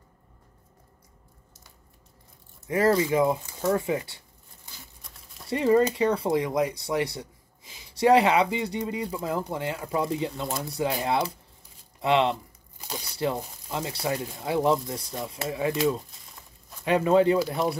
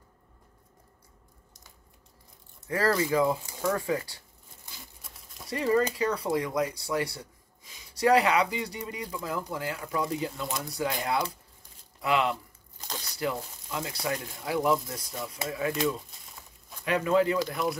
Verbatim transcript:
There we go. Perfect. See, very carefully light slice it. See, I have these D V Ds, but my uncle and aunt are probably getting the ones that I have. Um, but still, I'm excited. I love this stuff. I, I do. I have no idea what the hell's